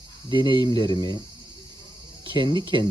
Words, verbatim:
deneyimlerimi kendi kendime